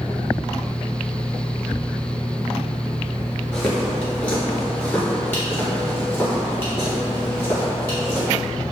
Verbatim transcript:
(no speech)